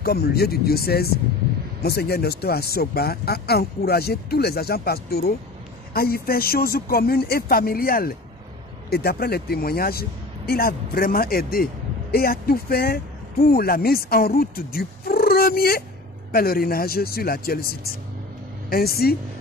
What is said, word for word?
comme lieu du diocèse, Monseigneur Nestor Asogba a encouragé tous les agents pastoraux à y faire choses communes et familiales. Et d'après les témoignages, il a vraiment aidé et a tout fait pour la mise en route du premier pèlerinage sur l'actuel site. Ainsi,